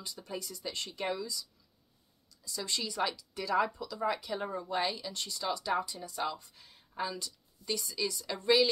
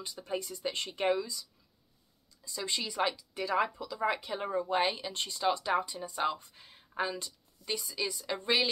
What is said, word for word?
to the places that she goes. So she's like, did I put the right killer away? And she starts doubting herself. And this is a really